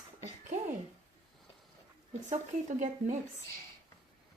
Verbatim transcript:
Okay. It's okay to get mixed.